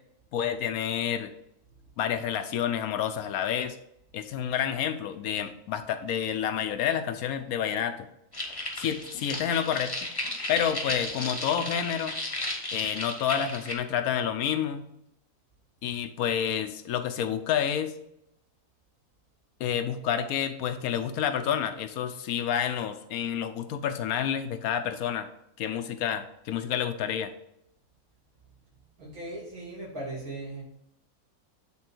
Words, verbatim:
puede tener varias relaciones amorosas a la vez. Ese es un gran ejemplo de, basta- de la mayoría de las canciones de vallenato. Sí, sí, estás en lo correcto. Pero pues como todo género, eh, no todas las canciones tratan de lo mismo. Y pues lo que se busca es eh, buscar que, pues, que le guste a la persona. Eso sí va en los, en los gustos personales de cada persona. ¿Qué música, qué música le gustaría? Ok, sí, me parece